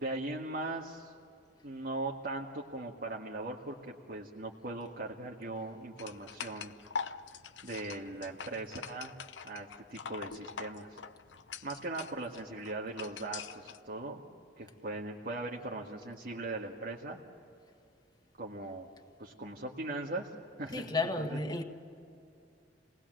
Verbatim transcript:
De ahí en más, no tanto como para mi labor porque pues no puedo cargar yo información de la empresa a este tipo de sistemas. Más que nada por la sensibilidad de los datos y todo, que pueden, puede haber información sensible de la empresa, como, pues, como son finanzas. Sí, claro.